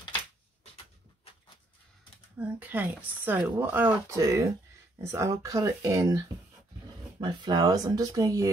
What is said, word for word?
Okay, so what I'll do is I will colour in my flowers. I'm just going to use